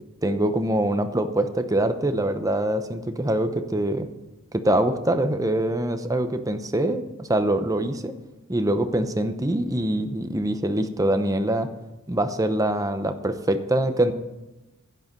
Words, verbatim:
Tengo como una propuesta que darte, la verdad siento que es algo que te, que te va a gustar, es algo que pensé, o sea, lo, lo hice y luego pensé en ti y, y dije, listo, Daniela va a ser la, la perfecta